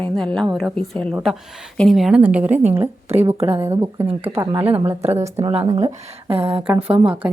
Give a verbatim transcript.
എല്ലാം ഓരോ പീസുകളിലും കേട്ടോ. ഇനി വേണമെന്നുണ്ടെങ്കിൽ നിങ്ങൾ പ്രീ ബുക്ക്ഡ്, അതായത് ബുക്ക് നിങ്ങൾക്ക് പറഞ്ഞാൽ നമ്മൾ എത്ര ദിവസത്തിനുള്ളിൽ നിങ്ങൾ കൺഫേം ആക്കാൻ